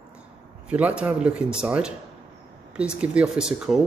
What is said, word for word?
If you'd like to have a look inside, please give the office a call